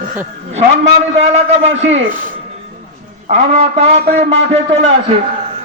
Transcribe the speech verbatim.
সম্মানিত এলাকাবাসী, আমরা তাড়াতাড়ি মাঠে চলে আসি।